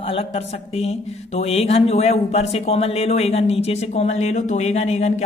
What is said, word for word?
अलग कर सकते हैं। तो ए घन जो है ऊपर से कॉमन ले लो, ए घन नीचे से कॉमन ले लो, तो ए घन ए घन क्या